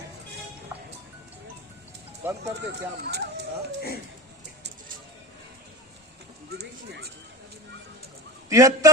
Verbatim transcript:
बंद कर दे क्या? तिहत्तर